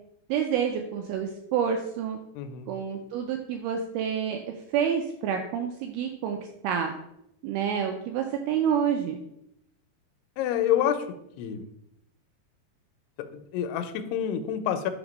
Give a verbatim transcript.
desejo, com seu esforço, Uhum. com tudo que você fez para conseguir conquistar, né, o que você tem hoje. É, eu acho que, e acho que com com o passar